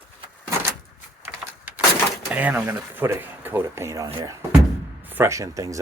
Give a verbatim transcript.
And I'm going to put a coat of paint on here, freshen things up.